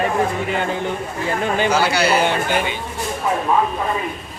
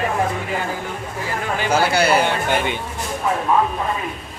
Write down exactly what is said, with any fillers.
బిర్యానీలు ఇవన్నీ ఉన్నాయి.